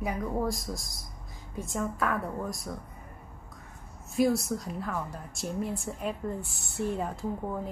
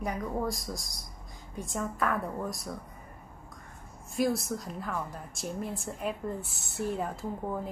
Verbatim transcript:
两个卧室比较大的卧室 ，view 是很好的，前面是 F C 的，通过那